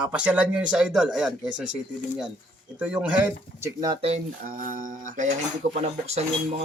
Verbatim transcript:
Uh, pasyalan nyo sa idol. Ayan, Quezon City din yan. Ito yung head. Check natin. Uh, kaya hindi ko pa nabuksan yung mga